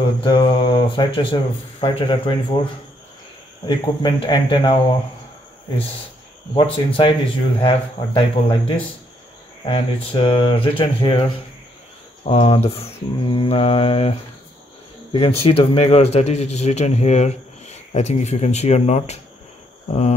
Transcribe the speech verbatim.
The Flight Racer Flight Radar twenty-four equipment antenna is what's inside is you'll have a dipole like this, and it's uh, written here on uh, the uh, you can see the megahertz that is it is written here. I think if you can see or not. Uh,